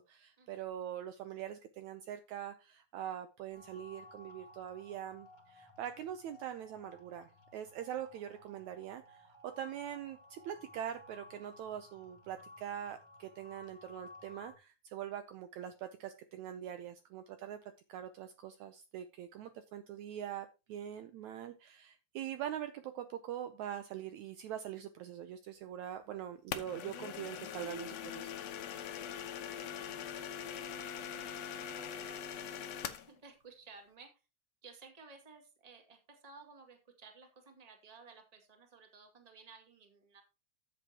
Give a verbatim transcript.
Ujú. pero los familiares que tengan cerca, ah, pueden salir, convivir todavía, para que no sientan esa amargura. Es es algo que yo recomendaría. O también, sí platicar, pero que no toda su plática que tengan en torno al tema se vuelva como que las pláticas que tengan diarias, como tratar de platicar otras cosas, de que cómo te fue en tu día, bien, mal, y van a ver que poco a poco va a salir, y sí va a salir su proceso. Yo estoy segura, bueno, yo yo confío en que salgan de su proceso. De escucharme. Yo sé que a veces eh, es pesado como que escuchar las cosas negativas de las personas, sobre todo cuando viene alguien y na-